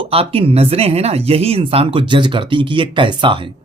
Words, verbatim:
आपकी नजरें हैं ना, यही इंसान को जज करती हैं कि ये कैसा है।